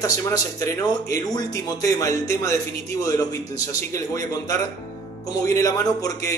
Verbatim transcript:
Esta semana se estrenó el último tema, el tema definitivo de los Beatles, así que les voy a contar cómo viene la mano porque